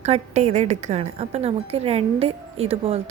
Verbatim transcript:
Cut ചെയ്തെടുക്കുകയാണ്. അപ്പോൾ നമുക്ക് രണ്ട് ഇതുപോലത്തെ